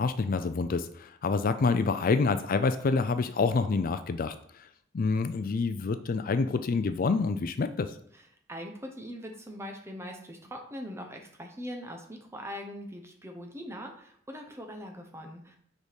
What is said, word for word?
Arsch nicht mehr so wund ist. Aber sag mal, über Algen als Eiweißquelle habe ich auch noch nie nachgedacht. Hm, wie wird denn Eigenprotein gewonnen und wie schmeckt es? Algenprotein wird zum Beispiel meist durch Trocknen und auch Extrahieren aus Mikroalgen wie Spirulina oder Chlorella gewonnen.